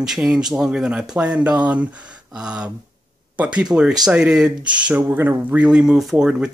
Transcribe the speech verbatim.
change longer than I planned on, uh, but people are excited, so we're going to really move forward with